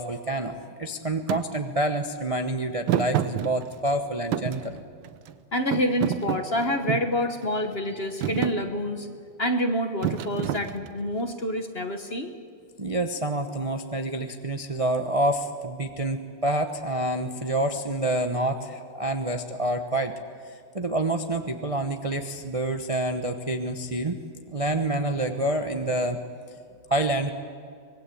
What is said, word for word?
volcano. It's con- constant balance reminding you that life is both powerful and gentle. And the hidden spots. I have read about small villages, hidden lagoons, and remote waterfalls that most tourists never see. Yes, some of the most magical experiences are off the beaten path, and fjords in the north and west are quiet. With almost no people, only cliffs, birds, and the occasional seal. Land Manalagar in the highland